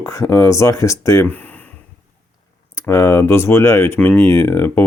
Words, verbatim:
Захисти дозволяють мені